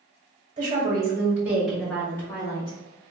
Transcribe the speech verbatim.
The shrubberies loomed big in the violet twilight.